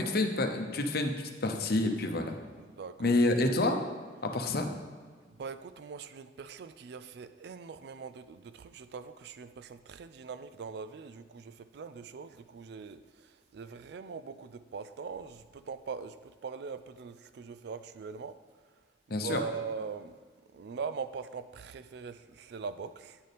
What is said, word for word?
Tu te fais une, pa- tu te fais une petite partie et puis voilà. Mais D'accord. euh, et toi, à part ça? Bah écoute, moi je suis une personne qui a fait énormément de, de trucs. Je t'avoue que je suis une personne très dynamique dans la vie. Et du coup, je fais plein de choses. Du coup, j'ai j'ai vraiment beaucoup de passe-temps. Je peux t'en par- je peux te parler un peu de ce que je fais actuellement. Bien sûr. Bah, là, mon passe-temps préféré, c'est la boxe.